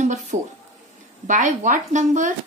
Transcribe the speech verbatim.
Number four. By what number